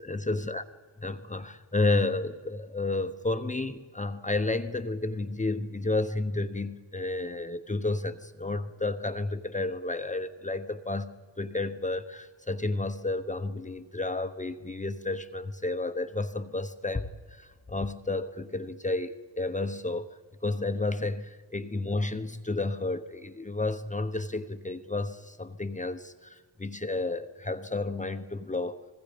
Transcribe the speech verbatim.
Yes, yes, uh, um, uh, uh, uh, for me, uh, I like the cricket which is, which was in twenty, uh, two thousands, not the current cricket. I don't like. I like the past cricket where Sachin was there, Ganguly, Dravid, V V S Rashman, Sehwag. That was the best time of the cricket which I ever saw, because that was a, a emotions to the heart. It, it was not just a cricket; it was something else which uh, helps our mind to blow.